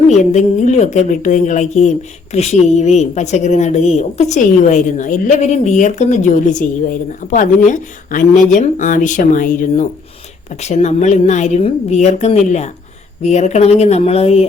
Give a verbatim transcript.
എന്തെങ്കിലുമൊക്കെ വെട്ടുകയും കിളയ്ക്കുകയും കൃഷി ചെയ്യുകയും പച്ചക്കറി നടുകയും ഒക്കെ ചെയ്യുമായിരുന്നു. എല്ലാവരും വിയർക്കുന്ന ജോലി ചെയ്യുമായിരുന്നു. അപ്പോൾ അതിന് അന്നജം ആവശ്യമായിരുന്നു. പക്ഷെ നമ്മൾ ഇന്നാരും വിയർക്കുന്നില്ല. വിയർക്കണമെങ്കിൽ നമ്മൾ